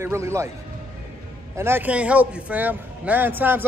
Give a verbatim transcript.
they really like. And that can't help you, fam. Nine times